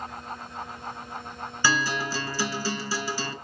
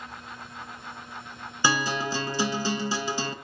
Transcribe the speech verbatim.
(no speech)